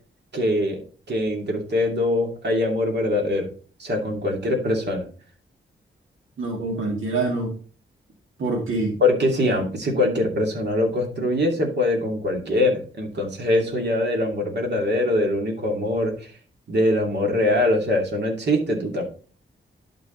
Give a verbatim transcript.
que, que entre ustedes dos hay amor verdadero, o sea, con cualquier persona. No, con cualquiera no. Porque, Porque si, am- si cualquier persona lo construye, se puede con cualquiera. Entonces eso ya del amor verdadero, del único amor, del amor real, o sea, eso no existe, tú tampoco.